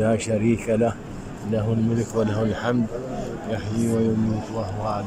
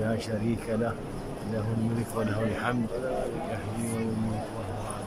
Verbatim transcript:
لا شريك له، له الملك وله الحمد، يحيي ويميت وهو على